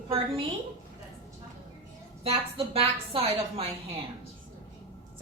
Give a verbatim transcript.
Pardon me? That's the back side of my hand.